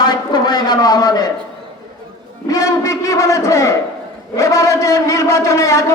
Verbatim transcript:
দায়িত্ব হয়ে গেল আমাদের। বিএনপি কি বলেছে এবারে যে নির্বাচনে